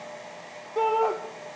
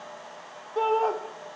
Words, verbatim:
Philip!